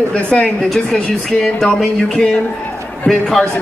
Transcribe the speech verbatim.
They're saying that just because you skin don't mean you can. Ben Carson